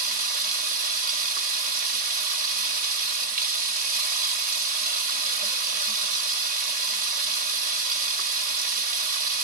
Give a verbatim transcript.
(no speech)